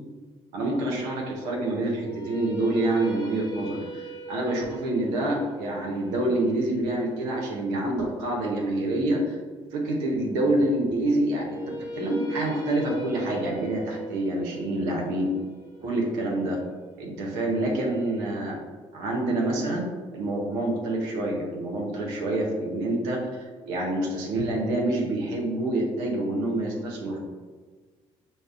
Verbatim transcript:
أنا ممكن أشرح لك الفرق ما بين الحتتين دول يعني من وجهة نظري. أنا باشوف إن ده يعني الدوري الإنجليزي بيعمل كده عشان يبقى عندك قاعدة جماهيرية. فكرة إن الدوري الإنجليزي يعني أنت بتتكلم عن حاجة مختلفة في كل حاجة، يعني بنية تحتية، ناشئين، لاعبين، كل الكلام ده. أنت فاهم؟ لكن آه، عندنا مثلا الموضوع مختلف شوية. الموضوع مختلف شوية في إن أنت يعني مستثمرين الأندية مش بيحبوا يتجهوا إنهم يستثمروا